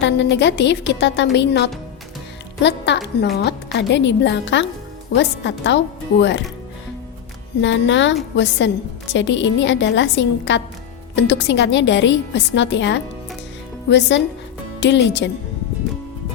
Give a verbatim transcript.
tanda negatif kita tambahin not. Letak not ada di belakang was atau were. Nana wasn't. Jadi ini adalah singkat, bentuk singkatnya dari was not ya. Wasn't diligent.